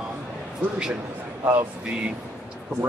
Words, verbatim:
version of the